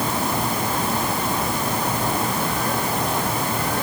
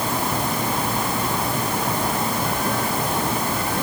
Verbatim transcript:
(no speech)